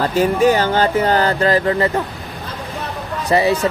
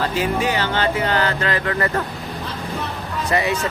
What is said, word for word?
Matindi ang ating uh, driver na to. Sa isa